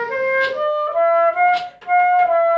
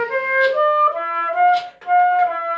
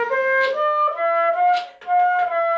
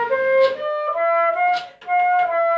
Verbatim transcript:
(no speech)